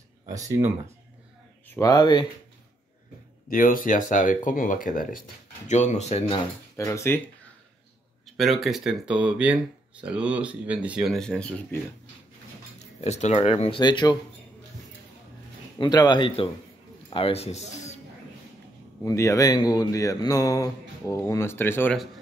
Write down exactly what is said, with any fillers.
Así nomás. Suave. Dios ya sabe cómo va a quedar esto. Yo no sé nada, pero sí. Espero que estén todos bien. Saludos y bendiciones en sus vidas. Esto lo hemos hecho. Un trabajito. A veces un día vengo, un día no. O unas tres horas.